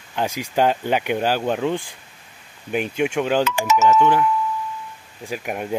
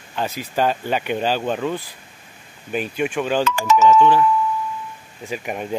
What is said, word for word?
Así está la quebrada Guarrús, veintiocho grados de temperatura. Es el canal de